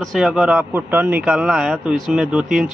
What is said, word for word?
से अगर आपको टर्न निकालना है तो इसमें दो तीन